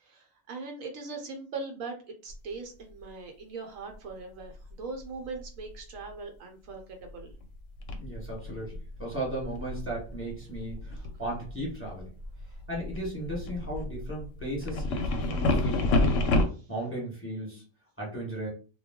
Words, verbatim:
And it is a simple, but it stays in my in your heart forever. Those moments makes travel unforgettable. Yes, absolutely. Those are the moments that makes me want to keep traveling. And it is interesting how different places gives different feelings. Mountain feels adventurous,